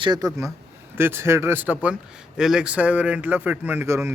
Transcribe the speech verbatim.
येतात ना तेच हेडरेस्ट आपण एल एक्स आय व्हेरियंटला फिटमेंट करून